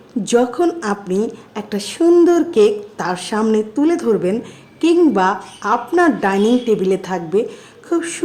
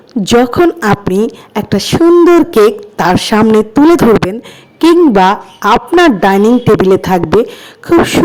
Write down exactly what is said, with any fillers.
যখন আপনি একটা সুন্দর কেক তার সামনে তুলে ধরবেন কিংবা আপনার ডাইনিং টেবিলে থাকবে খুব